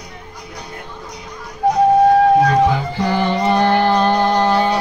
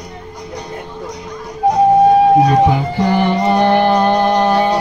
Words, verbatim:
Di